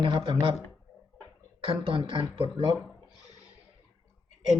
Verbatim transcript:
นะครับสำหรับขั้นตอนการปลดล็อก